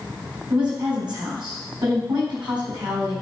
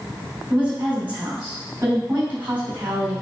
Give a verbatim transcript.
It was a peasant's house, but in point of hospitality,